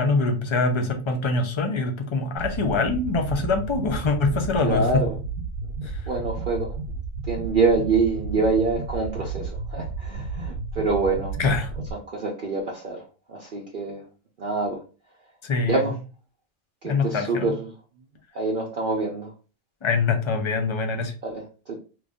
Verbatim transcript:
Ah, no, pero empecé a pensar cuántos años son y después como, ah, es igual, no fue hace tampoco, fue hace rato. Claro. Bueno, fue, tien- lleva, lle- lleva ya, es como un proceso. Pero bueno, Claro. son cosas que ya pasaron. Así que nada, pues. Sí, Ya, pues, que es estés nostalgia, súper. ¿no? Ahí nos estamos viendo. Ahí nos estamos viendo, buena gracias. Vale, te-